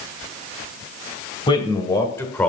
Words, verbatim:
Quentin walked across